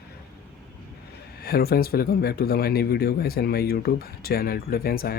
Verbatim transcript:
Hello friends, welcome back to the my new video guys in my YouTube channel. Today friends I